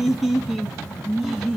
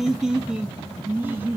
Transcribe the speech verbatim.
(no speech)